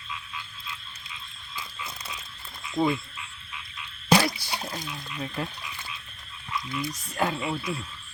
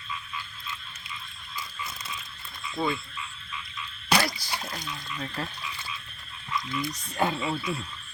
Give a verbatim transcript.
Uy. Ay, may ka. Miss R O T.